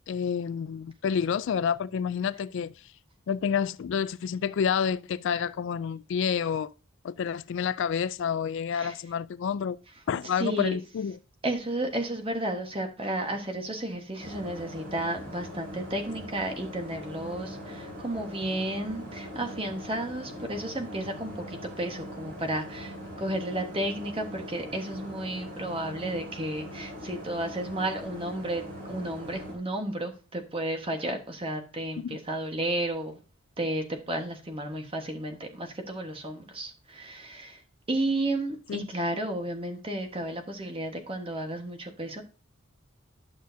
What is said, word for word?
eh, peligroso, ¿verdad? Porque imagínate que no tengas lo suficiente cuidado y te caiga como en un pie o, o te lastime la cabeza o llegue a lastimarte un hombro o algo por el Sí, estilo. eso, eso es verdad. O sea, para hacer esos ejercicios se necesita bastante técnica y tenerlos como bien afianzados. Por eso se empieza con poquito peso, como para cogerle la técnica, porque eso es muy probable de que si tú haces mal, un hombre, un hombre, un hombro te puede fallar. O sea, te empieza a doler o te, te puedas lastimar muy fácilmente, más que todo los hombros. Y, y Sí, claro, obviamente cabe la posibilidad de cuando hagas mucho peso,